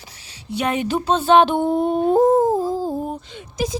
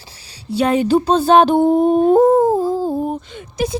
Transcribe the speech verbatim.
Я йду позаду. Тисяча